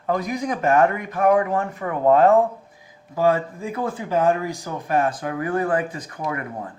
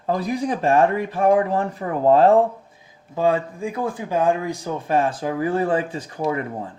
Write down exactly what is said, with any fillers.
I was using a battery powered one for a while, but they go through batteries so fast, so I really like this corded one.